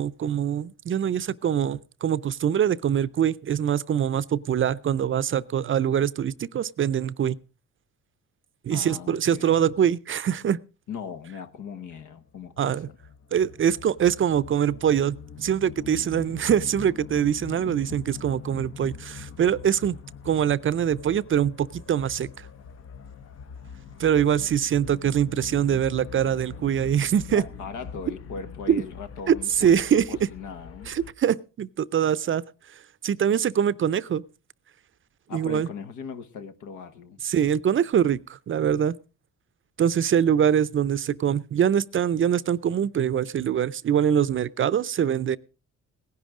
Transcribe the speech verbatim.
como, ya no hay esa como, como costumbre de comer cuy, es más como más popular cuando vas a, co- a lugares turísticos, venden cuy. Y si has, Ah, pr- ok. si has probado cuy, No, me da como miedo, como ah, cosa. e- es, co- es como comer pollo. Siempre que te dicen, siempre que te dicen algo, dicen que es como comer pollo. Pero es un- como la carne de pollo, pero un poquito más seca. Pero igual sí siento que es la impresión de ver la cara del cuy ahí. Para todo el cuerpo ahí el ratón, un Sí, pollito cocinado. to- toda asada. Sí, también se come conejo, Ah, pero el igual. conejo sí me gustaría probarlo. Sí, el conejo es rico, la verdad. Entonces sí hay lugares donde se come. Ya no es tan, ya no es tan común, pero igual sí hay lugares. Igual en los mercados se vende.